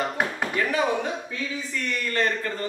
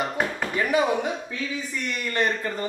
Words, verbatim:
என்ன வந்து பிவிசில இருக்கிறது